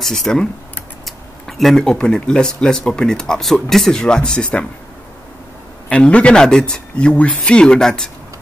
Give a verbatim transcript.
system. Let me open it. Let's let's open it up. So this is R A T system, and looking at it, you will feel that